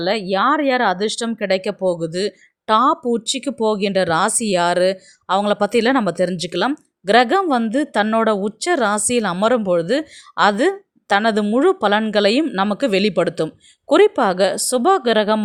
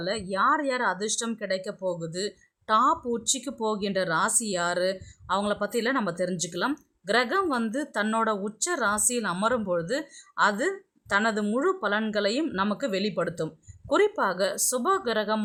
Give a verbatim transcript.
யார் யார் அதிர்ஷ்டம் கிடைக்க போகுது, டாப் உச்சிக்கு போகின்ற ராசி யார், அவங்கள பற்றிலாம் நம்ம தெரிஞ்சுக்கலாம். கிரகம் வந்து தன்னோட உச்ச ராசியில் அமரும் பொழுது அது தனது முழு பலன்களையும் நமக்கு வெளிப்படுத்தும். குறிப்பாக சுப கிரகம்